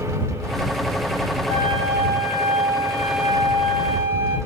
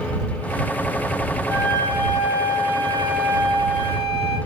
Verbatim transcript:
(no speech)